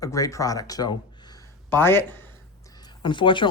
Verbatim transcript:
a great product. So buy it. Unfortunately,